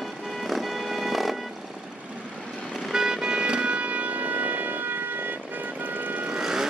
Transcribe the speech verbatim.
(no speech)